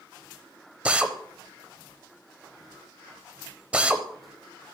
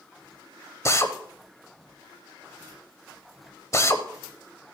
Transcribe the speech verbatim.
(no speech)